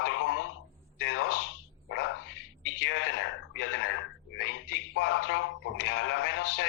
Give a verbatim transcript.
factor común de dos, ¿verdad? Y que voy a tener, voy a tener veinticuatro por diez a la menos seis